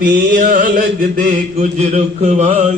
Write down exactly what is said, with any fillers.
पियां लगदे कुछ रुख वांग